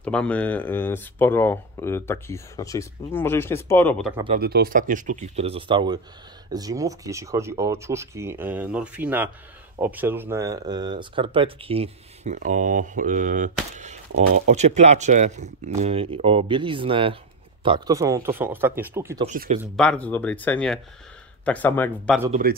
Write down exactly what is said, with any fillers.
to mamy sporo takich, znaczy może już nie sporo, bo tak naprawdę to ostatnie sztuki, które zostały z zimówki, jeśli chodzi o ciuszki Norfina, o przeróżne skarpetki, o, o ocieplacze, o bieliznę. Tak, to są, to są ostatnie sztuki, to wszystko jest w bardzo dobrej cenie, tak samo jak w bardzo dobrej